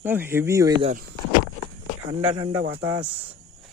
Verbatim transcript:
heavy weather, ঠান্ডা ঠান্ডা বাতাস,